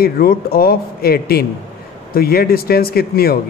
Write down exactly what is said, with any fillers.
Root of eighteen, तो ये distance कितनी होगी?